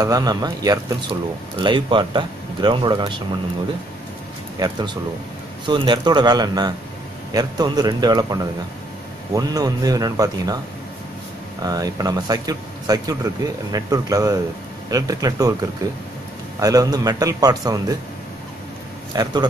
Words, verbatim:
அதான் நம்ம எர்த்துன்னு சொல்லுவோம். லைவ் பார்ட்டை கிரவுண்டோட கனெக்ஷன் பண்ணும்போது எர்த்துன்னு சொல்லுவோம். ஸோ இந்த எர்த்தோட வேலை என்ன? எர்த்தை வந்து ரெண்டு வேலை பண்ணுதுங்க. ஒன்று வந்து என்னென்னு பார்த்தீங்கன்னா, இப்போ நம்ம சர்க்கியூட் சர்க்கியூட் இருக்குது, நெட்ஒர்க்கில் அதாவது எலக்ட்ரிக் நெட்ஒர்க் இருக்குது. அதில் வந்து மெட்டல் பார்ட்ஸை வந்து எர்த்தோட